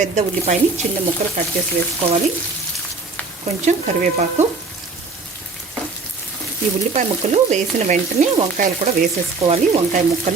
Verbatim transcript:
పెద్ద ఉల్లిపాయని చిన్న ముక్కలు కట్ చేసి వేసుకోవాలి. కొంచెం కరివేపాకు. ఈ ఉల్లిపాయ ముక్కలు వేసిన వెంటనే వంకాయలు కూడా వేసేసుకోవాలి. వంకాయ ముక్కలు